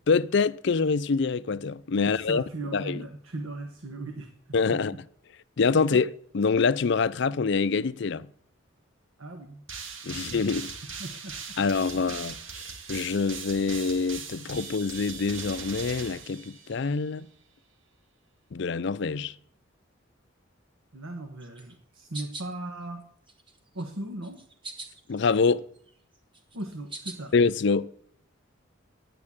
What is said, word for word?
Peut-être que j'aurais su dire Équateur, mais à la Ça, base, tu c'est la aurais, Réunion. tu l'aurais su, oui. Bien tenté. Donc là, tu me rattrapes, on est à égalité là. Ah oui. Alors, euh, je vais te proposer désormais la capitale de la Norvège. La Norvège. Ce n'est pas Oslo, non? Bravo, Oslo, c'est ça. c'est Oslo.